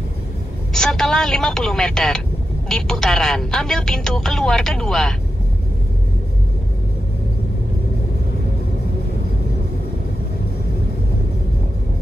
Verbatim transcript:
Setelah lima puluh meter, di putaran, ambil pintu keluar kedua.